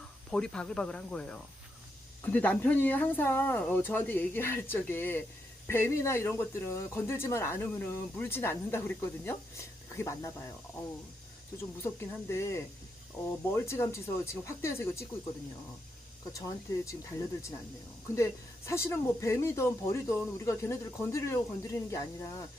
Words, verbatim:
벌이 바글바글한 거예요. 근데 남편이 항상 어, 저한테 얘기할 적에 뱀이나 이런 것들은 건들지만 않으면 물진 않는다고 그랬거든요. 그게 맞나 봐요. 어우, 저 좀 무섭긴 한데 어, 멀찌감치서 지금 확대해서 이거 찍고 있거든요. 그러니까 저한테 지금 달려들진 않네요. 근데 사실은 뭐 뱀이든 벌이든 우리가 걔네들을 건드리려고 건드리는 게 아니라